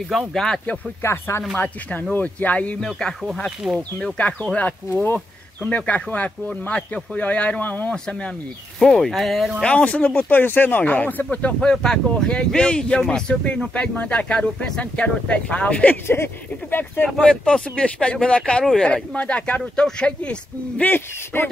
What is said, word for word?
Igual um gato, que eu fui caçar no mato esta noite, e aí meu cachorro acuou, com meu cachorro acuou, com meu cachorro acuou no mato, que eu fui olhar, era uma onça, meu amigo. Foi? Era uma a onça, onça não botou você não, já? A onça botou, foi eu para correr, Vixe, e eu, e eu me subi no pé de Mandacaru, pensando que era outro pé de pau. E como é que você aguentou subir esse pé de Mandacaru, já? Pé de Mandacaru, tô cheio de espinho. Vixe!